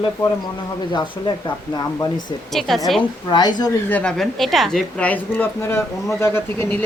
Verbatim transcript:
পরে মনে হবে যে আসলে একটা আপনি আম্বানি সেট এবং প্রাইসও রিজনেবল, যে প্রাইসগুলো আপনারা অন্য জায়গা থেকে নিলে